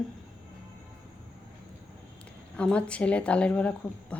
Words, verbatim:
আমার ছেলে তালের বড়া খুব